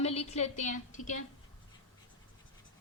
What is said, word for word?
में लिख लेते हैं, ठीक है।